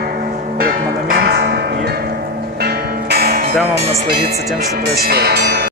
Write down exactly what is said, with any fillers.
этот монумент и дам вам насладиться тем, что происходит.